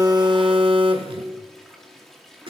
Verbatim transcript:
(no speech)